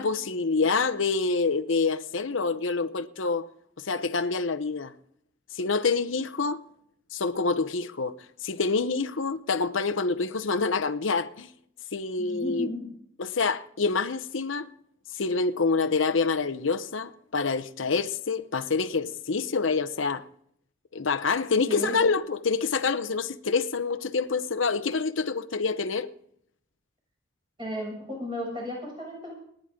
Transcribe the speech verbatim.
posibilidad de, de hacerlo, yo lo encuentro, o sea, te cambian la vida. Si no tenés hijos, son como tus hijos. Si tenés hijos, te acompañan cuando tus hijos se mandan a cambiar. Si, o sea, y más encima, sirven como una terapia maravillosa para distraerse, para hacer ejercicio, ¿calla? O sea, bacán. Tenés que sacarlo, tenés que sacarlo porque si no se estresan mucho tiempo encerrados. ¿Y qué perrito te gustaría tener? Eh, me gustaría justamente